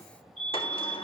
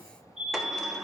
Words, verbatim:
(no speech)